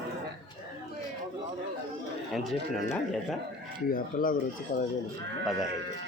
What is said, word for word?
ఎంత చెప్పినా జత? ఈ పిల్లగారు వచ్చి పదహైదు వేలు పదహైదు